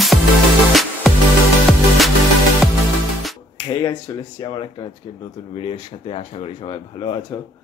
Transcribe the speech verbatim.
Hey guys, চলে এসেছি আবার একটা আজকে নতুন ভিডিওর সাথে। আশা করি সবাই ভালো আছো।